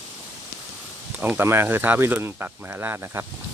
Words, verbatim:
องค์ต่อมาคือท้าววิรุฬปักมหาราชนะครับ